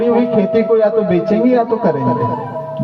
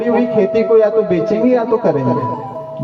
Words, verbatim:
हुई खेती को या तो बेचेंगे या तो करेंगे।